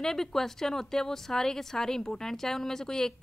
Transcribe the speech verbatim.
जितने भी क्वेश्चन होते हैं वो सारे के सारे इंपॉर्टेंट, चाहे उनमें से कोई एक